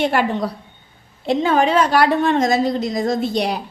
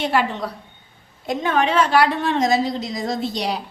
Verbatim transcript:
காட்டுங்க என்ன வடிவா காட்டுங்கன்னு தம்பி குட்டி இந்த சொதிக்க